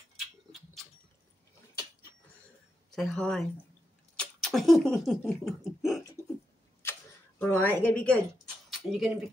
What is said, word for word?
Say hi. All right, you're going to be good. You're going to be